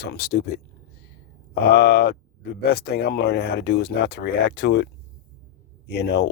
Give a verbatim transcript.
something stupid. Uh, the best thing I'm learning how to do is not to react to it, you know,